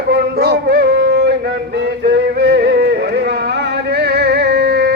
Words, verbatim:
கொண்டு போய் நன்றி செய்வே